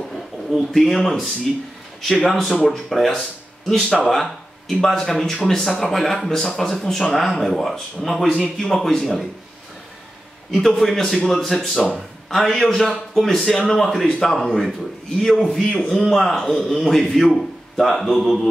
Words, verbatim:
o tema em si, chegar no seu WordPress, instalar e basicamente começar a trabalhar, começar a fazer funcionar o negócio. Uma coisinha aqui, uma coisinha ali. Então foi a minha segunda decepção. Aí eu já comecei a não acreditar muito. E eu vi uma, um, um review tá, do, do, do